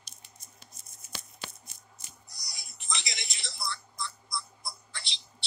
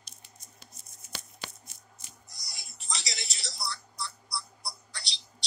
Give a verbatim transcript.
We're gonna do the marching